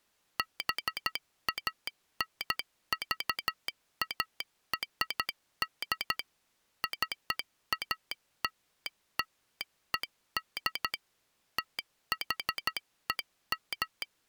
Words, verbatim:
(no speech)